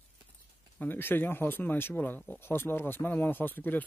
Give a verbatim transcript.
Mana ushlagan hosil mana shu bo'ladi. Hosil orqasi. Mana mana hosil ko'ryapsiz.